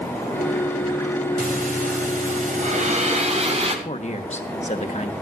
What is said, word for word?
Four years, said the kind